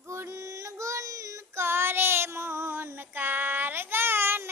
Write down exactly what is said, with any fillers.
গুনগুন করে মন কার গান